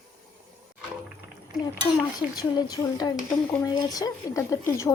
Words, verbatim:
দেখো মাছের ঝোলের ঝোলটা একদম কমে গেছে, এটাতে একটু ঝোল